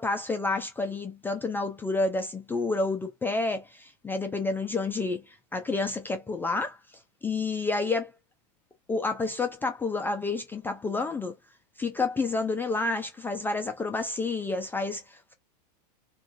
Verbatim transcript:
passo elástico ali, tanto na altura da cintura ou do pé, né? Dependendo de onde a criança quer pular. E aí a, a pessoa que tá pulando, a vez de quem tá pulando, fica pisando no elástico, faz várias acrobacias, faz